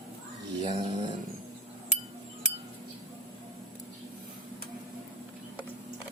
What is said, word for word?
Yan.